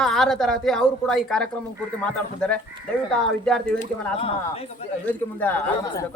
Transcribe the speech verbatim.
ಆರನೇ ತರಗತಿ ಅವರು ಕೂಡ ಈ ಕಾರ್ಯಕ್ರಮ ಕುರಿತು ಮಾತಾಡ್ತಿದ್ದಾರೆ. ದಯವಿಟ್ಟು ಆ ವಿದ್ಯಾರ್ಥಿ ವೇದಿಕೆ ಮೇಲೆ ಆತ್ಮ ವೇದಿಕೆ ಮುಂದೆ